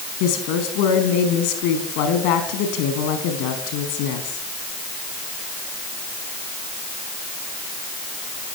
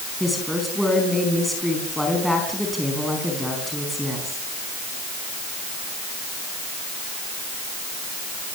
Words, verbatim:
His first word made Miss Greeb flutter back to the table like a dove to its nest.